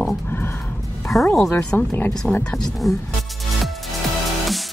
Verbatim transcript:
pearls or something. I just want to touch them.